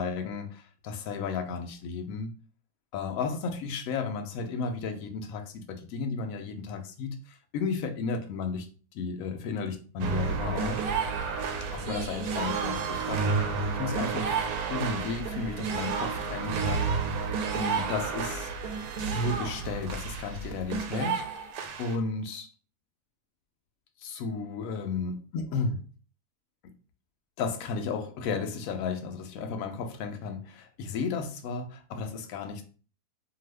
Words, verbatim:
zeigen, das selber ja gar nicht leben. Äh, aber es ist natürlich schwer, wenn man's halt immer wieder jeden Tag sieht, weil die Dinge, die man ja jeden Tag sieht, irgendwie verinnerlicht man nicht die äh, verinnerlicht man die ja immer auch, auch wenn das eigentlich gar nicht richtig ist. Also, ich muss einfach irgendwie für mich das in meinen Kopf einbringen. Und das ist nur gestellt, das ist gar nicht die Realität. Und zu, ähm, das kann ich auch realistisch erreichen. Also, dass ich einfach in meinem Kopf trennen kann. Ich sehe das zwar, aber das ist gar nicht